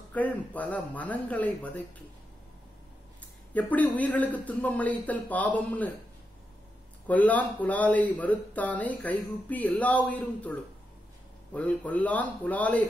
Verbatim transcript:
மக்கள் பல மனங்களை வதைக்கும். எப்படி உயிர்களுக்கு துன்பம் அளித்தல் பாவம்னு கொல்லான் புலாலை மறுத்தானை கைகூப்பி எல்லா உயிரும் தொழும். கொல்லான் புலாலை